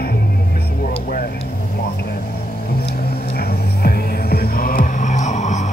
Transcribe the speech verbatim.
Mister Worldwide, Mark Cannon.